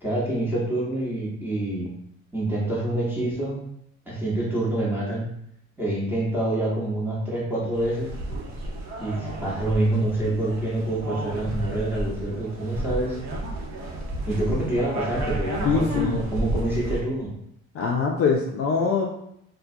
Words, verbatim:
Cada que inicio turno y, y intento hacer un hechizo, al siguiente turno me matan. He intentado ya como unas tres cuatro veces y pasa lo mismo, no sé por qué no puedo pasar la señora de la luz. Tú no sabes. Y yo creo que tú ya la pasaste, pero Sí, ¿cómo, sí. cómo, cómo hiciste el uno? Ajá, pues no.